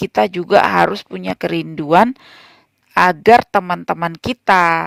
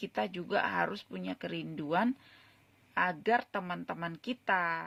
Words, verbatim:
kita juga harus punya kerinduan agar teman-teman kita